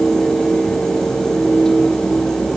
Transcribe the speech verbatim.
(no speech)